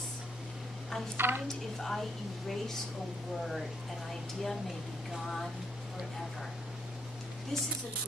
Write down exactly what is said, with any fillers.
I find if I erase a word, an idea may be gone forever. This is a